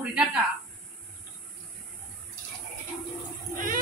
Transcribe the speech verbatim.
কুড়ি টাকা।